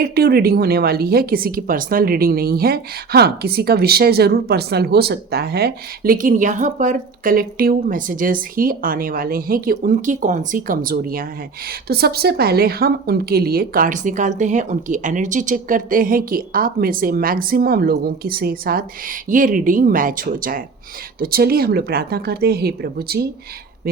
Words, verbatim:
Active reading होने वाली है, किसी की पर्सनल रीडिंग नहीं है। हाँ, किसी का विषय ज़रूर पर्सनल हो सकता है, लेकिन यहाँ पर कलेक्टिव मैसेजेस ही आने वाले हैं कि उनकी कौन सी कमज़ोरियाँ हैं। तो सबसे पहले हम उनके लिए कार्ड्स निकालते हैं, उनकी एनर्जी चेक करते हैं कि आप में से मैक्सिमम लोगों के साथ ये रीडिंग मैच हो जाए। तो चलिए हम लोग प्रार्थना करते हैं, हे प्रभु जी,